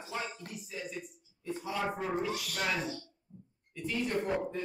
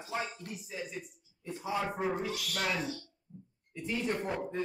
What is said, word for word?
why he says it's it's hard for a rich man. It's easier for the